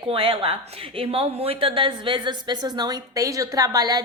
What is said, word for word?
com ela. Irmão, muitas das vezes as pessoas não entendem o trabalhar